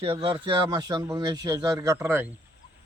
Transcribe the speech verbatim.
शेजारच्या मशानभूमी शेजारी गटर आहे